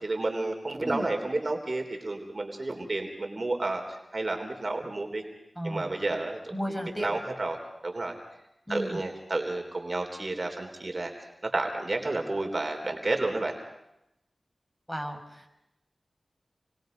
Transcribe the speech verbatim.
Thì tụi mình không biết nấu Ừm. này, không biết nấu kia thì thường tụi mình sẽ dùng tiền thì mình mua, ờ, hay là hông biết nấu thì mua đi. Ờ, Nhưng mà bây giờ á tụi mình mua cho nó biết tiện. nấu hết rồi đúng rồi, tự Ừm. nha, tự cùng nhau chia ra, phân chia ra, nó tạo cảm giác rất là vui và đoàn kết luôn đó bạn. Wow!